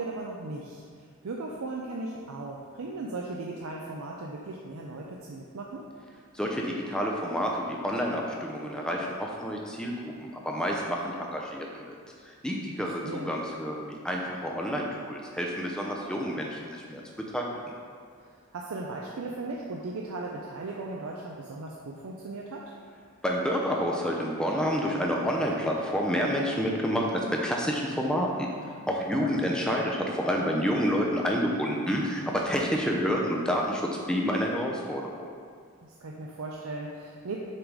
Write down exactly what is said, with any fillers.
noch nicht. Bürgerforen kenne ich auch. Bringen denn solche digitalen Formate wirklich mehr Leute zum Mitmachen? Solche digitale Formate wie Online-Abstimmungen erreichen oft neue Zielgruppen, aber meist machen die Engagierten mit. Niedrigere Zugangshürden wie einfache Online-Tools helfen besonders jungen Menschen, sich mehr zu beteiligen. Hast du denn Beispiele für mich, wo digitale Beteiligung in Deutschland besonders gut funktioniert hat? Beim Bürgerhaushalt in Bonn haben durch eine Online-Plattform mehr Menschen mitgemacht als bei klassischen Formaten. Auch Jugend entscheidet hat vor allem bei jungen Leuten eingebunden, aber technische Hürden und Datenschutz blieben eine Herausforderung. Das kann ich mir vorstellen.